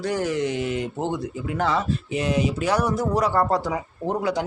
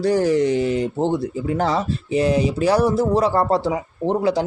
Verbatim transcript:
வந்து போகுது. எப்படின்னா எப்படியாவது வந்து ஊரை காப்பாற்றணும், ஊருக்குள்ளே தண்ணி